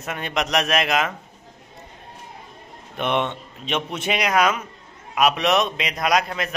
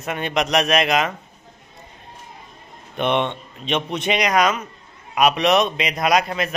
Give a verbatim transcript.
नहीं बदला जाएगा। तो जो पूछेंगे हम आप लोग बेधड़क हमें